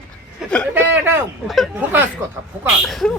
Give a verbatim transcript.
focus কথা focus